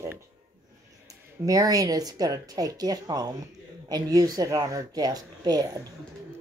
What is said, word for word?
Marion is going to take it home and use it on her desk bed.